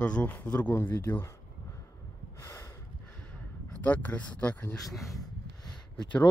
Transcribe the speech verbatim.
покажу в другом видео. Так, красота, конечно. Ветерок.